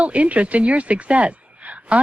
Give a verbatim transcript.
interest in your success.